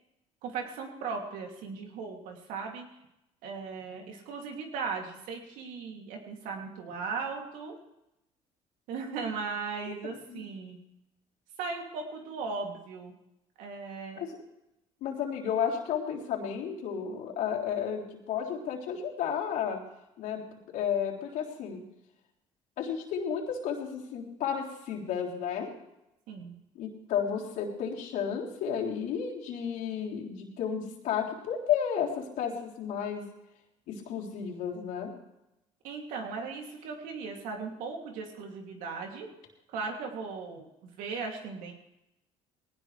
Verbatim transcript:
confecção própria, assim, de roupas, sabe? É, exclusividade. Sei que é pensar muito alto, mas, assim, sai um pouco do óbvio. É, Mas, mas, amiga, eu acho que é um pensamento ah, é, que pode até te ajudar, né? É, porque assim, a gente tem muitas coisas assim parecidas, né? sim, Então você tem chance aí de, de ter um destaque por ter essas peças mais exclusivas, né? então, era isso que eu queria, sabe? Um pouco de exclusividade. Claro que eu vou ver as tendências.